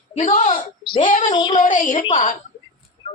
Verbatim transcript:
இதோ தேவன் உங்களோட இருப்பார்.